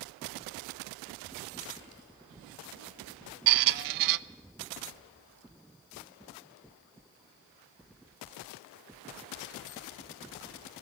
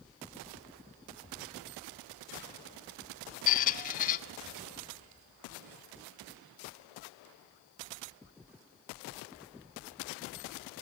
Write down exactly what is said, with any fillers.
(no speech)